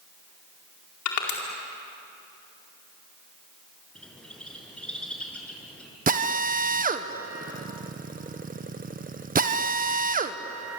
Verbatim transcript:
(no speech)